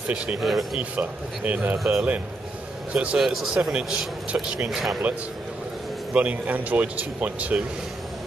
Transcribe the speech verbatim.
Officially here at I F A in uh, Berlin. So it's a, it's a seven inch touchscreen tablet running Android two point two.